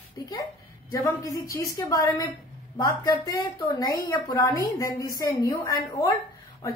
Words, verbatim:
ठीक है, जब हम किसी चीज के बारे में बात करते हैं तो नई या पुरानी, देन वी से न्यू एंड ओल्ड, और